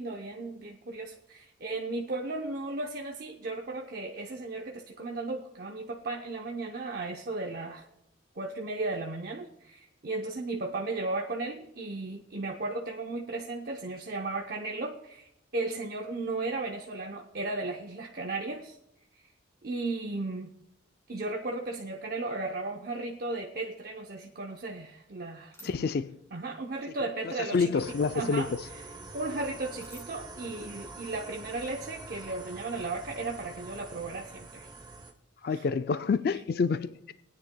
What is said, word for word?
bien, bien curioso. En mi pueblo no lo hacían así. Yo recuerdo que ese señor que te estoy comentando buscaba a mi papá en la mañana a eso de las cuatro y media de la mañana. Y entonces mi papá me llevaba con él y, y me acuerdo, tengo muy presente, el señor se llamaba Canelo. El señor no era venezolano, era de las Islas Canarias. Y, y yo recuerdo que el señor Canelo agarraba un jarrito de peltre, no sé si conoces la... Sí, sí, sí. Ajá, un jarrito sí, de peltre. Los azulitos, los azulitos. Un jarrito chiquito y, y la primera leche que le ordeñaban a la vaca era para que yo la probara siempre. Ay, qué rico. Y súper.